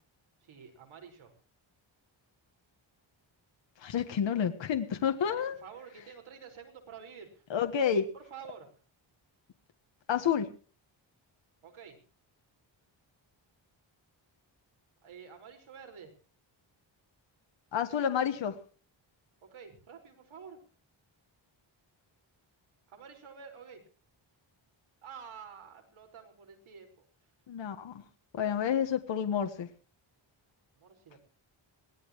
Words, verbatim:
Sí, amarillo. Para que no lo encuentro. Por favor, que tengo treinta segundos para vivir. Ok. Por favor. Azul. Ok. Eh, amarillo, verde. Azul, amarillo. Ok, rápido, por favor. Amarillo, verde, ok. Ah, explotamos por el tiempo. No. Bueno, ¿ves? Eso es por el morse.